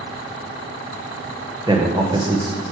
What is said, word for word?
Then opposites